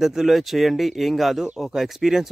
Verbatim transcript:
పద్ధతిలో చేయండి, ఏం కాదు. ఒక ఎక్స్పీరియన్స్